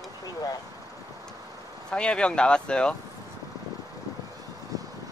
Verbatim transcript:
상해병 나갔어요.